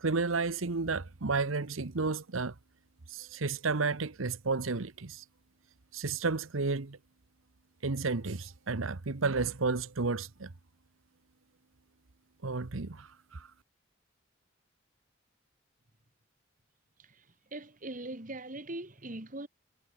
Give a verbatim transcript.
Criminalizing the migrants ignores the systematic responsibilities. Systems create incentives and uh, people respond towards them. Over to you. If illegality equals